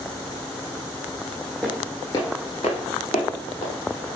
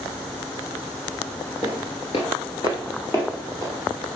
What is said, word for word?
(no speech)